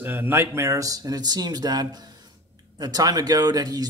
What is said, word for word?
uh, nightmares, and it seems that a time ago that he's